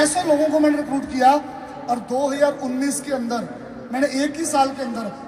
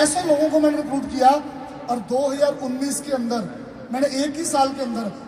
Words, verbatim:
ऐसे लोगों को मैंने रिक्रूट किया और दो हज़ार उन्नीस के अंदर मैंने एक ही साल के अंदर